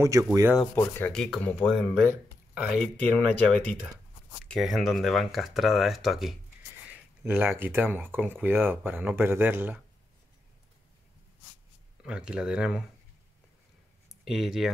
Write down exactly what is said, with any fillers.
Mucho cuidado porque aquí, como pueden ver, ahí tiene una llavetita, que es en donde va encastrada esto aquí. La quitamos con cuidado para no perderla. Aquí la tenemos. Iría